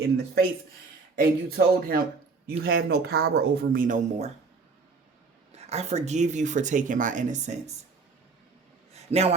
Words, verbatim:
in the face, and you told him, you have no power over me no more. I forgive you for taking my innocence. Now